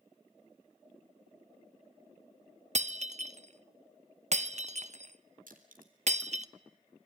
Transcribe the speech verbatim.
(no speech)